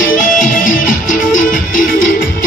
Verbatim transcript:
(no speech)